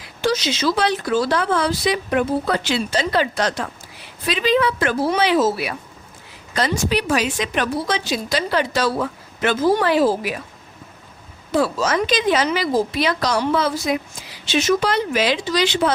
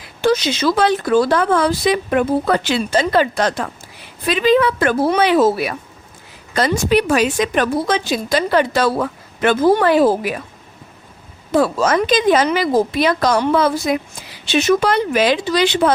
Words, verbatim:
तो शिशुपाल क्रोधाभाव से प्रभु का चिंतन करता था, फिर भी वह प्रभुमय हो गया। कंस भी भय से प्रभु का चिंतन करता हुआ प्रभुमय हो गया। भगवान के ध्यान में गोपियां काम भाव से, शिशुपाल वैर द्वेष भाव